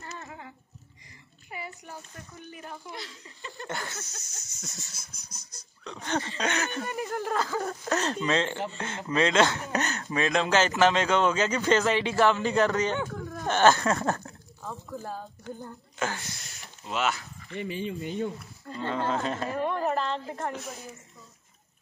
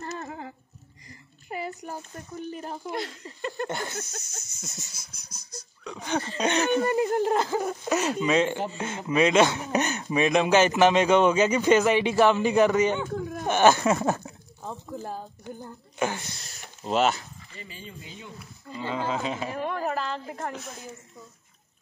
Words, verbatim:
Face lock से खुल नहीं रहा फोन। मैं निकल रहा। मैडम मैडम का इतना मेकअप हो गया कि फेस आईडी काम नहीं कर रही है। अब खुला खुला। वाह ये मैं हूँ मैं हूँ। थोड़ा आँख दिखानी पड़ी उसको।